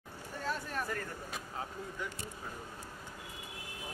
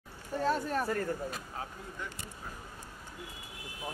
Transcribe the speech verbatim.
Sir यहाँ से यहाँ सर इधर आप लोग इधर क्यों खड़े हो?